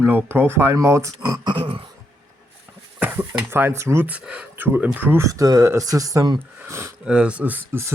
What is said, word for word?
low profile modes and finds routes to improve the uh, system uh,